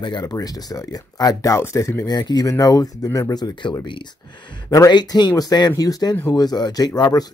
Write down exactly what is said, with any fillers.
I got a bridge to sell you. I doubt Stephanie McMahon can even know the members of the Killer Bees. Number eighteen was Sam Houston, who is uh, Jake Roberts'